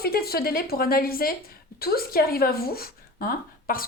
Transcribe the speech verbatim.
Profitez de ce délai pour analyser tout ce qui arrive à vous, hein, parce